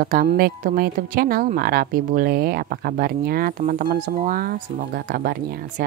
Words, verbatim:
Welcome back to my YouTube channel Mak Rapi Bule. Apa kabarnya teman-teman semua? Semoga kabarnya sehat